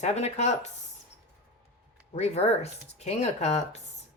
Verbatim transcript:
Seven of Cups reversed. King of Cups.